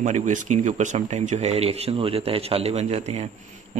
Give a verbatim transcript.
हमारी वो स्किन के ऊपर समटाइम जो है रिएक्शन हो जाता है, छाले बन जाते हैं,